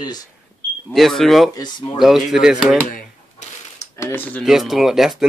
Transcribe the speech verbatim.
This remote it's more goes to this one. And this is another. This the one. That's the